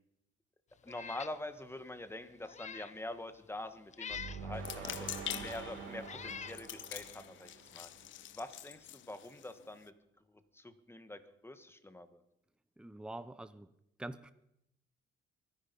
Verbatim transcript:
Normalerweise würde man ja denken, dass dann ja mehr Leute da sind, mit denen man sich unterhalten kann, also mehr, mehr potenzielle Gesprächspartner, sag ich jetzt mal. Was denkst du, warum das dann mit zunehmender Größe schlimmer wird? Ja, also ganz